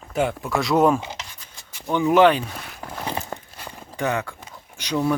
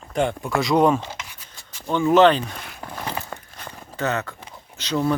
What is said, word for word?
Так, покажу вам онлайн. Так, що в мене